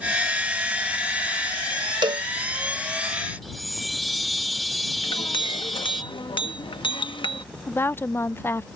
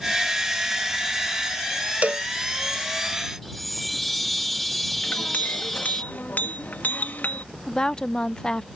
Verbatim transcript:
About a month after